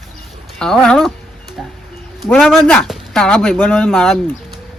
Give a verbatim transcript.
આવો હાલો બોલા બધા તારા ભાઈ બનો મારા